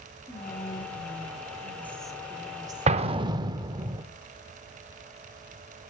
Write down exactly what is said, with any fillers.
Mm, mm, yes, yes.